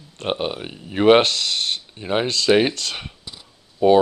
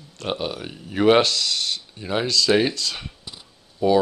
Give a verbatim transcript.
uh, U S United States, or